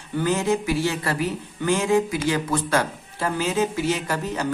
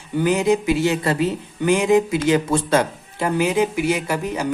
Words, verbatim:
मेरे प्रिय कवि, मेरे प्रिय पुस्तक, क्या मेरे प्रिय कवि